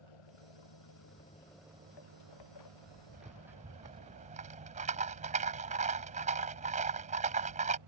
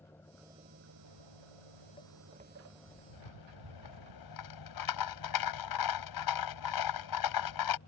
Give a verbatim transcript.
(no speech)